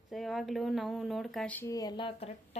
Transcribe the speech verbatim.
so ಯಾವಾಗಲೂ ನಾವು ನೋಡಿ ಕಾಶಿ ಎಲ್ಲ ಕರೆಕ್ಟಾಗಿ